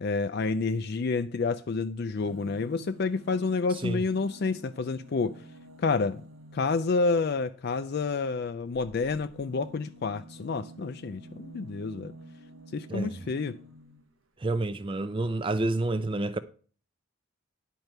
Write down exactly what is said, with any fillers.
é, a energia, entre aspas, dentro do jogo, né? E você pega e faz um negócio meio Sim. nonsense, né? Fazendo, tipo, cara, casa, casa moderna com bloco de quartzo. Nossa, não, gente, pelo amor de Deus, velho. Isso aí fica muito É, feio. realmente, mano. não- às vezes não entra na minha cabeça.